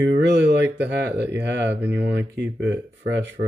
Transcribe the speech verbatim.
you really like the hat that you have and you want to keep it fresh for